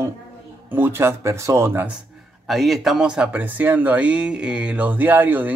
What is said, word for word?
muchas personas. Ahí estamos apreciando ahí eh, los diarios de